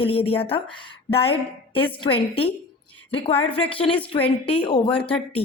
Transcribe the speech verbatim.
के लिए दिया था। Died is twenty, required fraction is twenty over thirty.